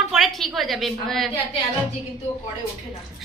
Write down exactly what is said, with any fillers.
পরে ঠিক হয়ে যাবে। অ্যালার্জি কিন্তু করে ওঠে না।